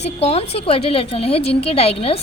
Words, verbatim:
ऐसी कौन सी क्वाड्रिलेटरल है जिनके डायगोनल्स